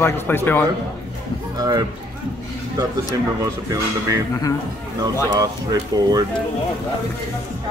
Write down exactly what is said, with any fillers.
Like this place feeling? Uh, thought the seemed the most appealing to me. Mm-hmm. No sauce, straightforward.